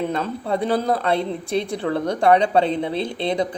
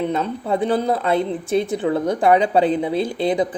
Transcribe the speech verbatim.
എണ്ണം പതിനൊന്ന് ആയി നിശ്ചയിച്ചിട്ടുള്ളത് താഴെ പറയുന്നവയിൽ ഏതൊക്കെ